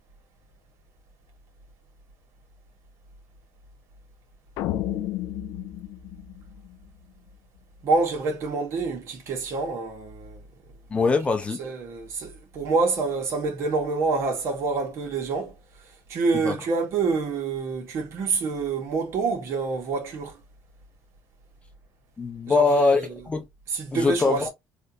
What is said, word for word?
Bon, j'aimerais te demander une petite question. euh, Ouais, vas-y. c'est- c'est- pour moi, ça, ça m'aide énormément à savoir un peu les gens. Tu es, tu es D'accord. un peu, euh, tu es plus euh, moto ou bien voiture? Genre, Bah, euh, écoute, si tu je devais t'avoue, choisir.